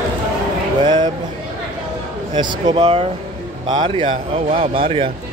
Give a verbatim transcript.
Webb Escobar Barria. Oh wow, Barria.